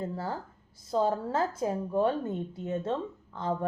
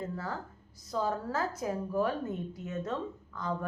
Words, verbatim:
സ്വർണ്ണ ചെങ്കോൽ നീട്ടിയതും അവർ